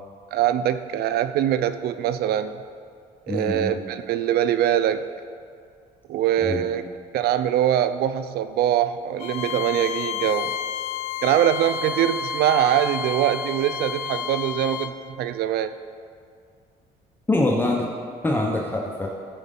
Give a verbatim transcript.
عندك آه، فيلم كتكوت مثلا، آه، امم. فيلم اللي بالي بالك، ايوه. وكان عامل هو بوحة الصباح والليمبي تمانية جيجا و... كان عامل أفلام كتير تسمعها عادي دلوقتي ولسه هتضحك برضه زي ما كنت بتضحك زمان. والله عندك حق فعلا.